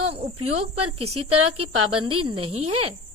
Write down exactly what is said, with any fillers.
उपयोग पर किसी तरह की पाबंदी नहीं है।